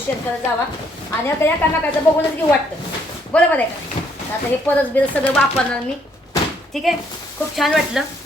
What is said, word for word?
Share करत जावा आणि आता एका नकाचं बघूनच घेऊ वाटतं बरोबर आहे का. आता हे परत बिरत सगळं वापरणार मी. ठीक आहे, खूप छान वाटलं.